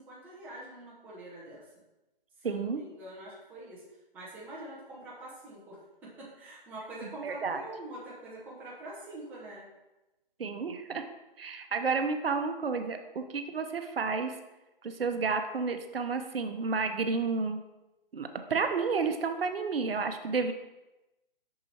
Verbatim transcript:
cinquenta reais numa coleira dessa. Se eu não me Sim. engano, acho que foi isso. Mas você imagina tu comprar para cinco. Uma coisa é comprar para Verdade. um, outra coisa é comprar para cinco, né? Sim. Agora me fala uma coisa, o que que você faz para os seus gatos quando eles estão assim, magrinho? Para mim, eles estão com anemia. Eu acho que deve